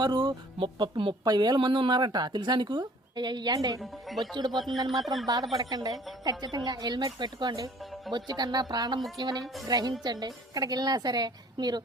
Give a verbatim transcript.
వారు ముప్పై ముప్పై వేల మంది ఉన్నారట, తెలుసా నీకు? అయ్యండి, బొచ్చుడు పోతుందని మాత్రం బాధపడకండి. ఖచ్చితంగా హెల్మెట్ పెట్టుకోండి. బొచ్చు కన్నా ప్రాణం ముఖ్యమని గ్రహించండి. ఎక్కడికి వెళ్ళినా సరే మీరు